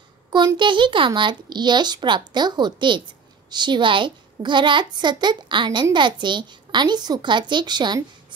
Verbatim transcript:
कोणत्याही कामात यश प्राप्त होतेच, शिवाय घरात सतत आनंदाचे आणि सुखाचे क्षण